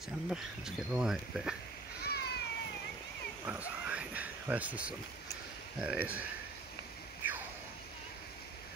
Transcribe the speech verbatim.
December. Let's get the light a bit. That's right. Where's the sun? There it is.